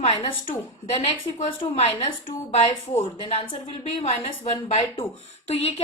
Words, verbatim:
minus two, then x equals to minus two by four, then answer will be minus one by two. तो ये क्या